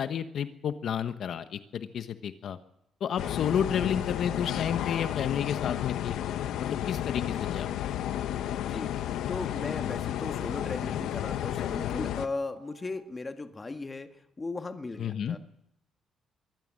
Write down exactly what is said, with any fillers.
सारी ट्रिप को प्लान करा, एक तरीके से देखा, तो आप सोलो ट्रैवलिंग कर रहे थे उस टाइम पे या फैमिली के साथ में थे? मतलब किस तरीके से थे आप? जी, तो मैं वैसे तो सोलो ट्रैवलिंग ही कर रहा था उस समय, लेकिन अ, मुझे मेरा जो भाई है, वो वहाँ मिल हुँ, गया हुँ। था।